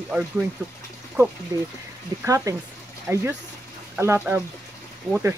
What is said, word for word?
we are going to cook the the cuttings. I use a lot of water